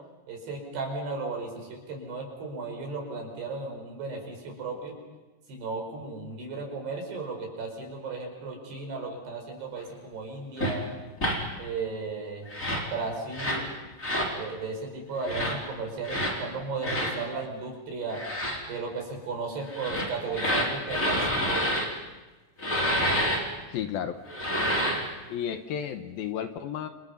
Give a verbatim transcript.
ese cambio en la globalización que no es como ellos lo plantearon en un beneficio propio, sino como un libre comercio, lo que está haciendo, por ejemplo, China, lo que están haciendo países como India, eh, Brasil, eh, de ese tipo de alianzas comerciales, buscando modernizar la industria de lo que se conoce por categorías. Sí, claro. Y es que de igual forma